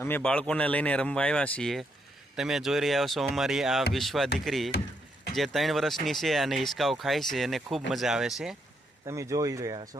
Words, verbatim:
અમે બાળકોને લઈને રમવા આવ્યા છીએ। તમે જોઈ રહ્યા છો અમારી આ વિશ્વા દીકરી જે ત્રણ વર્ષની છે અને હિસકાઓ ખાય છે અને ખૂબ મજા આવે છે, તમે જોઈ રહ્યા છો।